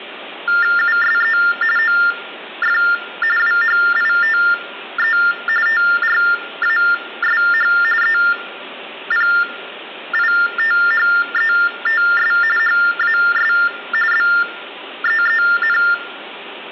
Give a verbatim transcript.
(no speech)